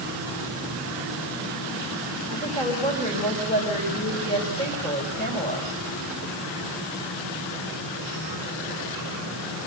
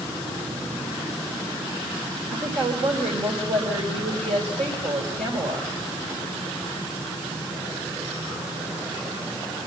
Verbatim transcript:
I think I was wondering was whether you would be as faithful as Pamela.